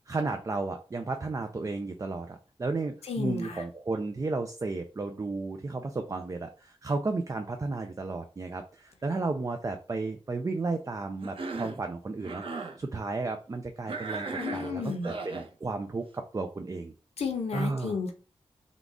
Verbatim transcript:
ขนาดเราอะยังพัฒนาตัวเองอยู่ตลอดอะแล้วในจริงมุมขค่ะองคนที่เราเสพเราดูที่เขาประสบความสำเร็จอะเขาก็มีการพัฒนาอยู่ตลอดเงี้ยครับแล้วถ้าเรามัวแต่ไปไปวิ่งไล่ตามแบบความฝันของคนอื่นเนาะสุดท้ายอะครับมันจะกลายเป็นแรงกดดันแล้วก็เกิดเป็นความทุกข์กับตัวคุณเองจริงเอนะจริงอ